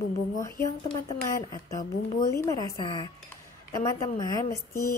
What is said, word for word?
bumbu ngohyong teman-teman atau bumbu lima rasa. Teman-teman mesti